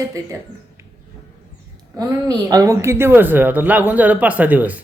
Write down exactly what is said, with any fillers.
येते त्यात म्हणून मी अगं मग किती दिवस आता लागून झालं पाच सहा दिवस